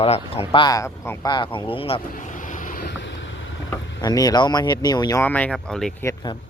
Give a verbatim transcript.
ละของป้าครับของป้าของลุงครับอันนี้เรามาเฮ็ดนิ้วย้อไหมครับเอาเหล็กเฮ็ดครับ